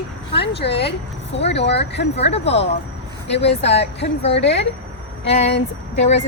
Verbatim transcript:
hundred four-door convertible. It was uh, converted, and there was